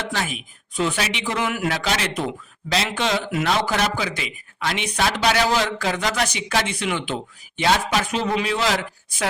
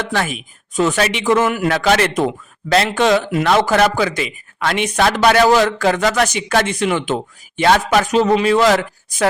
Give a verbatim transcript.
नाही, सोसायटी करून नकार येतो, बँक नाव खराब करते आणि सात बाऱ्यावर कर्जाचा शिक्का दिसून होतो। याच पार्श्वभूमीवर सर